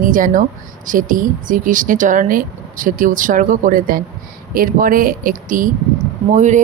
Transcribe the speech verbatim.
তিনি যেন সেটি শ্রীকৃষ্ণের চরণে সেটি উৎসর্গ করে দেন। এরপরে একটি ময়ূরের